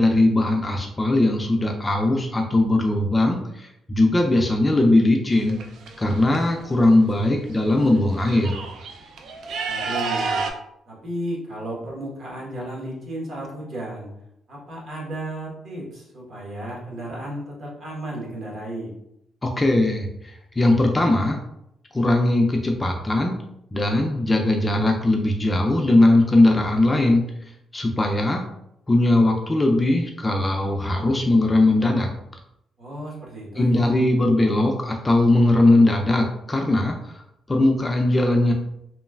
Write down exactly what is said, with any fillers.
dari bahan aspal yang sudah aus atau berlubang juga biasanya lebih licin karena kurang baik dalam membuang air. Waduh, tapi kalau permukaan jalan licin saat hujan, apa ada tips supaya kendaraan tetap aman dikendarai? Oke, yang pertama, kurangi kecepatan dan jaga jarak lebih jauh dengan kendaraan lain supaya punya waktu lebih kalau harus mengerem mendadak. Oh, seperti itu ya. Hindari berbelok atau mengerem mendadak karena permukaan jalannya